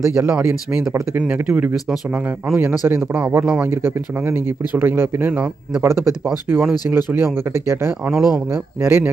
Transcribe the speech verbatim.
இந்த எல்லா ஆடியன்ஸுமே இந்த படத்துக்கு நெகட்டிவ் ரிவ்யூஸ் தான் சொன்னாங்க. நானும் என்ன சார் இந்த படம் அவார்ட்லாம் வாங்கியிருக்கு அப்படின்னு சொன்னாங்க. நீங்கள் இப்படி சொல்கிறீங்களா அப்படின்னு நான் இந்த படத்தை பற்றி பாசிட்டிவான விஷயங்களை சொல்லி அவங்க கிட்ட கேட்டேன். ஆனாலும் அவங்க நிறைய